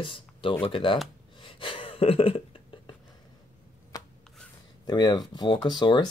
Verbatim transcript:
Don't look at that. Then we have Volcasaurus.